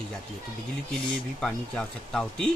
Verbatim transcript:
जाती है। तो बिजली के लिए भी पानी की आवश्यकता होती